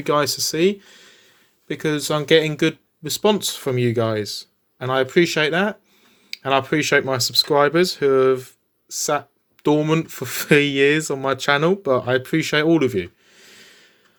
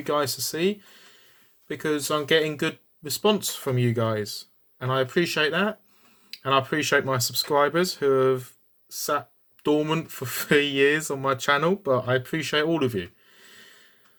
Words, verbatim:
guys to see, because I'm getting good response from you guys, and I appreciate that. And I appreciate my subscribers who have sat dormant for three years on my channel, but I appreciate all of you.